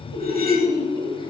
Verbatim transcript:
(no speech)